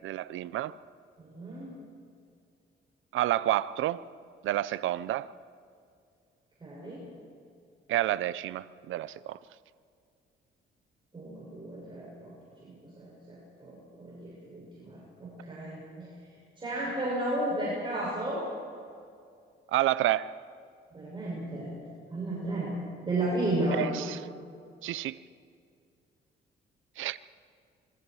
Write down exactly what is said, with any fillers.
della prima, alla quattro della seconda, okay, e alla decima della seconda. uno, due, tre, quattro, cinque, sei, sette, otto, nove, dieci, undici, venti. Ok. C'è anche una U per caso? Alla tre. Veramente? Alla tre? Della prima? Eh, sì, sì.